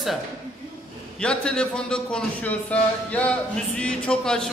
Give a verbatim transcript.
Ya telefonda konuşuyorsa, ya müziği çok açmış.